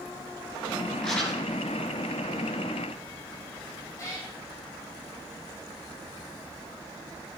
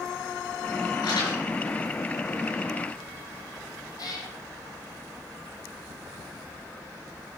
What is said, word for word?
(no speech)